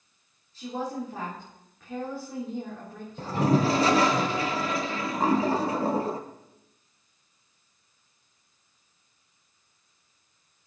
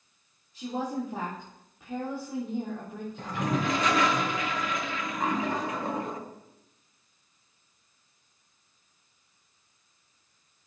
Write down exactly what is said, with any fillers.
She was, in fact, perilously near a break-time.